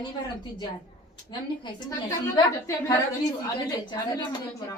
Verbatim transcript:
Ni baram tijjani. Namni kai sun yi ba. Harafi su ga da